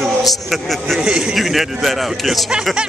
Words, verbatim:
You can edit that out, can't you?